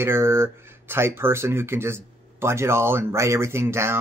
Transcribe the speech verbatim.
type person who can just budget all and write everything down.